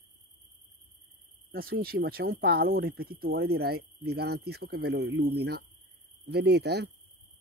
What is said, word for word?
Lassù in cima c'è un palo, un ripetitore, direi, vi garantisco che ve lo illumina. Vedete?